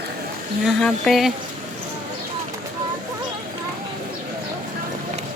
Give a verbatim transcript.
यहाँ पे